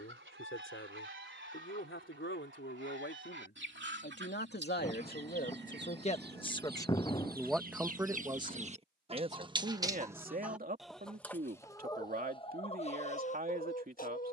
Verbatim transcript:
she said sadly, but you will have to grow into a real white human. I do not desire to live to forget this scripture, and what comfort it was to me. Answer. Queen Anne sailed up from the tube, took a ride through the air as high as the treetops,